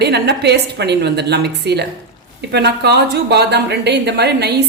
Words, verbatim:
நல்லா பேஸ்ட் பண்ணிட்டு வந்துடலாம் மிக்சியில். இப்போ நான் காஜு பாதாம் ரெண்டையும் இந்த மாதிரி நைஸ்